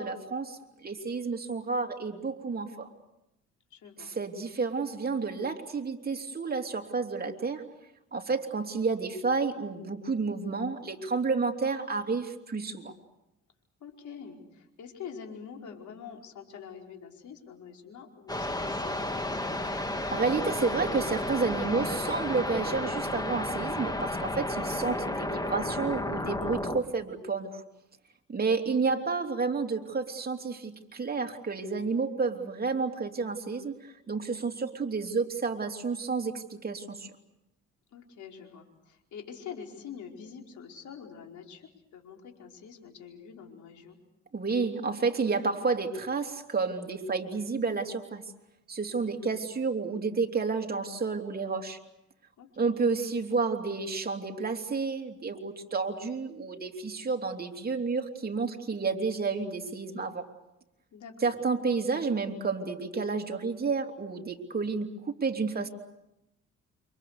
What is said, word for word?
de la France, les séismes sont rares et beaucoup moins forts. Cette différence vient de l'activité sous la surface de la Terre. En fait, quand il y a des failles ou beaucoup de mouvements, les tremblements de terre arrivent plus souvent. Ok. Est-ce que les animaux peuvent vraiment sentir l'arrivée d'un séisme avant les humains ou est-ce que c'est impossible? En réalité, c'est vrai que certains animaux semblent réagir juste avant un séisme parce qu'en fait, ils sentent des vibrations ou des bruits trop faibles pour nous. Mais il n'y a pas vraiment de preuves scientifiques claires que les animaux peuvent vraiment prédire un séisme, donc ce sont surtout des observations sans explication sûre. Ok, je vois. Et est-ce qu'il y a des signes visibles sur le sol ou dans la nature qui peuvent montrer qu'un séisme a déjà eu lieu dans une région? Oui, en fait, il y a parfois des traces comme des failles visibles à la surface. Ce sont des cassures ou des décalages dans le sol ou les roches. Ok. On peut aussi voir des champs déplacés, des routes tordues ou des fissures dans des vieux murs qui montrent qu'il y a déjà eu des séismes avant. D'accord. Certains paysages, même comme des décalages de rivières ou des collines coupées d'une façon